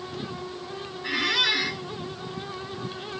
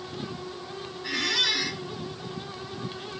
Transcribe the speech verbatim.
(no speech)